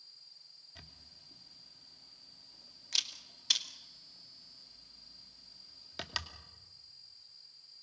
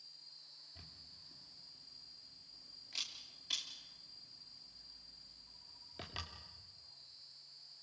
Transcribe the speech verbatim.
(no speech)